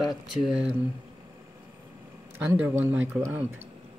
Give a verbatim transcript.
back to um, under one microamp.